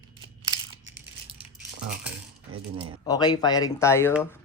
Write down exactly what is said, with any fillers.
Okay, pwede na yan. Okay, firing tayo.